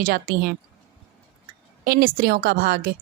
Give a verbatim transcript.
जाती हैं। इन स्त्रियों का भाग्य